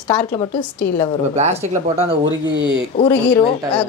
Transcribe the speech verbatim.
ஸ்டார்க்ல மட்டும் ஸ்டீல்ல வரும். பிளாஸ்டிக்ல போட்டா அந்த உருகி உருகிரும்